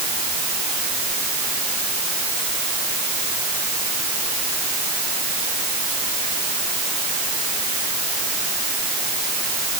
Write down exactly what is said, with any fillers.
(no speech)